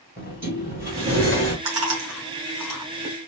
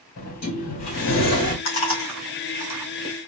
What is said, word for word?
(no speech)